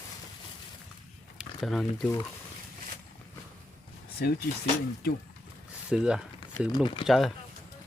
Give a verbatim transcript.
cho nó chu xíu chỉ xíu chu xíu à xíu lục chơi